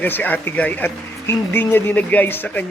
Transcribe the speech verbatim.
si Ate Guy at hindi niya dinagay sa kanya